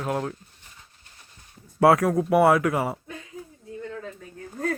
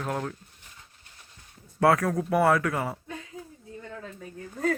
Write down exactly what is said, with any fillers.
Colour ബാക്കി നമുക്ക് ഉപ്പമായിട്ട് കാണാം.